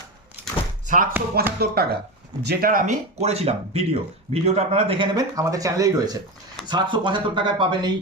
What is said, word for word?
সাতশো পঁচাত্তর টাকা, যেটার আমি করেছিলাম ভিডিও ভিডিওটা আপনারা দেখে নেবেন, আমাদের চ্যানেলেই রয়েছে। সাতশো পঁচাত্তর টাকায় পাবেন এই